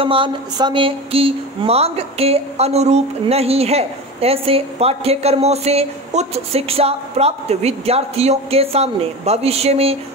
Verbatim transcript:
वर्तमान समय की मांग के अनुरूप नहीं है। ऐसे पाठ्यक्रमों से उच्च शिक्षा प्राप्त विद्यार्थियों के सामने भविष्य में